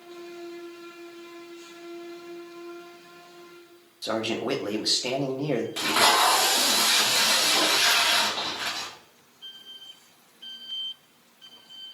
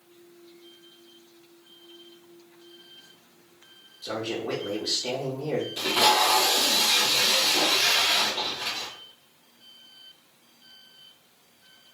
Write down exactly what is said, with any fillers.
Sergeant Whitley was standing near.